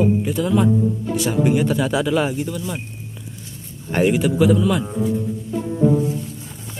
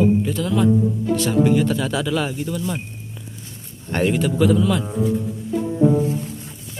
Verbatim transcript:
Oh, lihat teman-teman, di sampingnya ternyata ada lagi teman-teman. Ayo kita buka teman-teman.